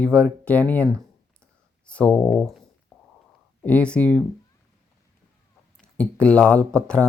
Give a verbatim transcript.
River Canyon. ਸੋ ਇਹ ਸੀ ਇੱਕ ਲਾਲ ਪੱਥਰਾਂ